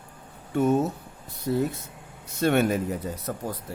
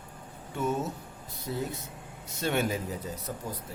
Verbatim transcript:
to six seven ले लिया जाए सपोज